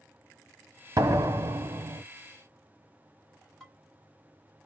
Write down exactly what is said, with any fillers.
(no speech)